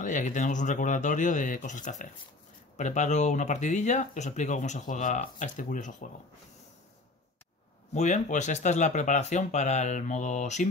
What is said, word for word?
¿Vale? Y aquí tenemos un recordatorio de cosas que hacer. Preparo una partidilla y os explico cómo se juega a este curioso juego. Muy bien, pues esta es la preparación para el modo simple.